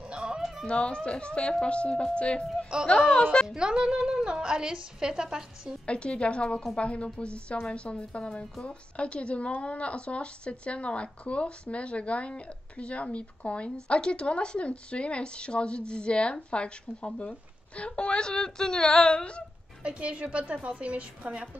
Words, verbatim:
Non, non, c'est Steph, moi je suis partir. Oh, non, oh. non, non, non, non, non, Alice, fais ta partie. Ok, Gabriel, on va comparer nos positions, même si on n'est pas dans la même course. Ok, tout le monde, en ce moment, je suis septième dans ma course, mais je gagne plusieurs Meep Coins. Ok, tout le monde a essayé de me tuer, même si je suis rendue dixième, fait que je comprends pas. Ouais, je suis le petit nuage. Ok, je veux pas te tenter, mais je suis première position.